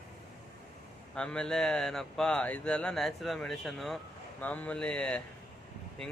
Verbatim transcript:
ಆಮೇಲೆ ಏನಪ್ಪ ಇದೆಲ್ಲ ನ್ಯಾಚುರಲ್ ಮೆಡಿಸನು. ಮಾಮೂಲಿ